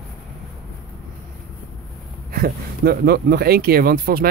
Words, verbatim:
nog, nog, nog één keer, want volgens mij